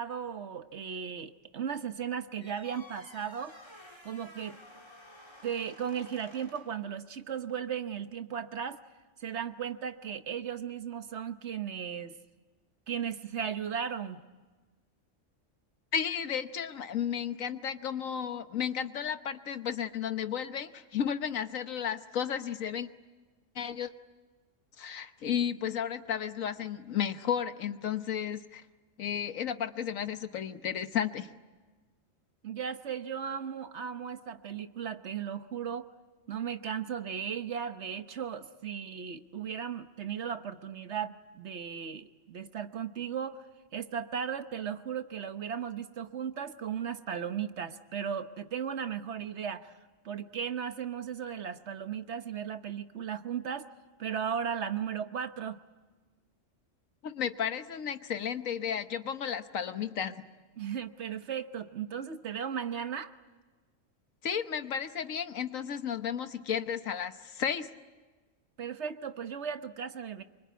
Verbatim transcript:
dado, eh, unas escenas que ya habían pasado, como que te- con el giratiempo, cuando los chicos vuelven el tiempo atrás, se dan cuenta que ellos mismos son quienes, quienes se ayudaron. Sí, de hecho me encanta como, me encantó la parte pues en donde vuelven y vuelven a hacer las cosas y se ven ellos y pues ahora esta vez lo hacen mejor, entonces eh, esa parte se me hace súper interesante. Ya sé, yo amo, amo esta película, te lo juro, no me canso de ella. De hecho, si hubieran tenido la oportunidad de, de estar contigo esta tarde, te lo juro que la hubiéramos visto juntas con unas palomitas. Pero te tengo una mejor idea. ¿Por qué no hacemos eso de las palomitas y ver la película juntas? Pero ahora la número cuatro. Me parece una excelente idea, yo pongo las palomitas. Perfecto, entonces te veo mañana. Sí, me parece bien, entonces nos vemos si quieres a las seis. Perfecto, pues yo voy a tu casa, bebé.